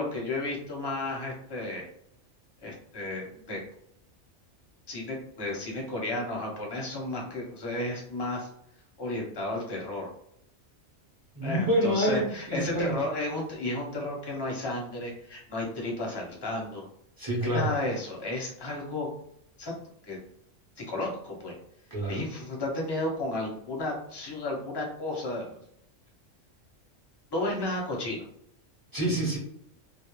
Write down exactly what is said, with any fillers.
Lo que yo he visto más este, este, de cine, de cine coreano, japonés, son más que, o sea, es más orientado al terror. Eh, Bueno, Entonces, hay, ese bueno, terror es un, y es un terror que no hay sangre, no hay tripas saltando, sí, no hay nada claro, de eso. Es algo exacto, que, psicológico, pues. Es claro. infundarte miedo con alguna acción, alguna cosa. No es nada cochino. Sí, sí, sí.